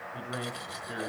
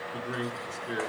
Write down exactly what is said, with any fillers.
The drink is